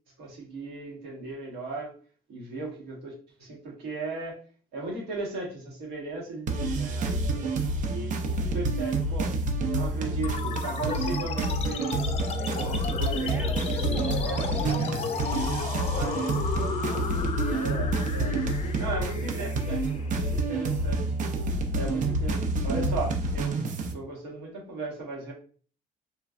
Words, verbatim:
conseguir entender melhor e ver o que, que eu estou assim, porque é, é muito interessante essa semelhança, né? E percebe, pô, não acredito, agora eu sei não Não, é muito interessante, é muito interessante. Olha só, eu estou gostando muito da conversa, mas